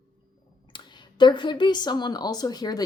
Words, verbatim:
There could be someone also here that